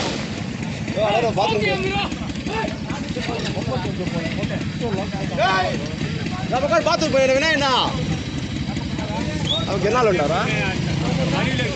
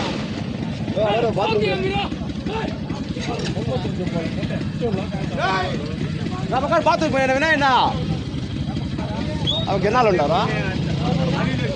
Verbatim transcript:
bathroom పోయినా నాయన అవి గిన్నాలు ఉంటారా